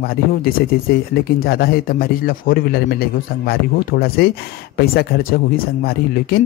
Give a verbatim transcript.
संगवारी हो जैसे जैसे लेकिन ज़्यादा है तो मरीज ला फोर व्हीलर में लेगो संगवारी हो, थोड़ा से पैसा खर्चा हुई संगवारी, लेकिन